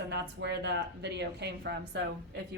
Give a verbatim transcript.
And that's where that video came from. So if you